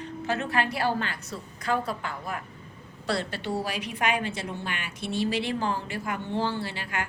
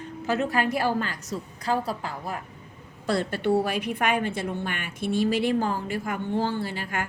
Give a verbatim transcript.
เพราะทุกครั้งที่เอาหมากสุกเข้ากระเป๋าอ่ะเปิดประตูไว้พี่ฝ้ายมันจะลงมาทีนี้ไม่ได้มองด้วยความง่วงเลยนะคะ